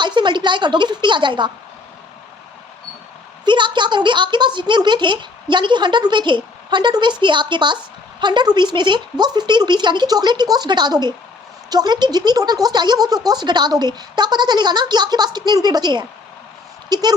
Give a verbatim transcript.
Five से multiply कर दोगे फिफ्टी आ जाएगा। फिर आप क्या करोगे, आपके पास जितने रुपए थे यानी कि हंड्रेड रुपये थे, हंड्रेड रुपीज़ के आपके पास, हंड्रेड रुपीज़ में से वो फिफ्टी रुपीज़ यानी कि चॉकलेट की कॉस्ट घटा दोगे। चॉकलेट की जितनी टोटल कॉस्ट आई है वो कॉस्ट घटा दोगे, तब पता चलेगा ना कि आपके पास कितने रुपए बचे हैं, कितने